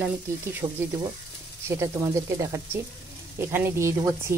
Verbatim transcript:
আমি কি কি সবজি দেবো সেটা তোমাদেরকে দেখাচ্ছি। এখানে দিয়ে দেবো